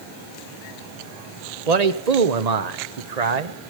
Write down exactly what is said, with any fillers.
What a fool am I, he cried.